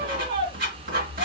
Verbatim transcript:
(no speech)